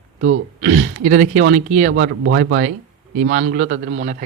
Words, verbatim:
তো এটা দেখে অনেকেই আবার ভয় পায়, এই মানগুলো তাদের মনে থাকে